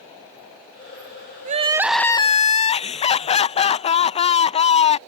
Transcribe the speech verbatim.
(no speech)